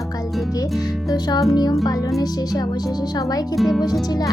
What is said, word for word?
সকাল থেকে। তো সব নিয়ম পালনের শেষে অবশেষে সবাই খেতে বসেছিল।